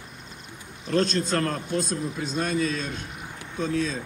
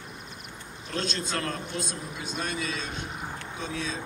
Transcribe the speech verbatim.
Ločnicama posebno priznanje jer to nije